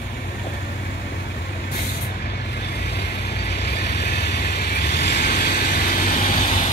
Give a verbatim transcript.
(no speech)